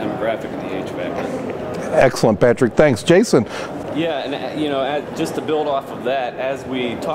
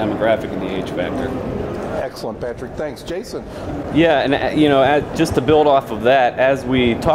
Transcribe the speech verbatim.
demographic and the age factor. Excellent, Patrick. Thanks. Jason? Yeah, and you know, just to build off of that, as we talk